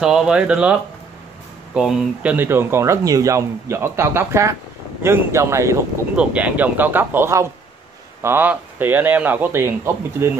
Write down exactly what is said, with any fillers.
So với Dunlop, còn trên thị trường còn rất nhiều dòng vỏ cao cấp khác, nhưng dòng này thuộc cũng thuộc dạng dòng cao cấp phổ thông. Đó, thì anh em nào có tiền úp Michelin